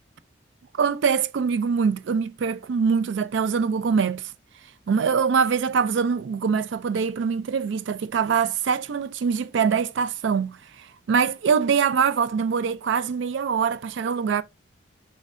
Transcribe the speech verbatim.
Acontece comigo muito. Eu me perco muitos, até usando o Google Maps. Uma, eu- uma vez eu tava usando o Google Maps para poder ir para uma entrevista. Ficava a sete minutinhos de pé da estação. Mas eu dei a maior volta, demorei quase meia hora para chegar no lugar.